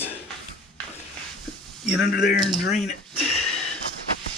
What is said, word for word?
Get under there and drain it.